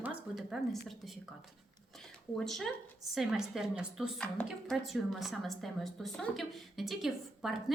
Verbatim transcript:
у вас буде певний сертифікат. Отже, це майстерня стосунків. Працюємо саме з темою стосунків не тільки в партнерстві,